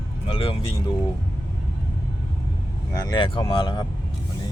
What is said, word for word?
มาเริ่มวิ่งดูงานแรกเข้ามาแล้วครับวันนี้